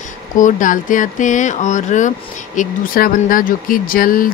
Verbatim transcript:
को डालते आते हैं और एक दूसरा बंदा जो कि जल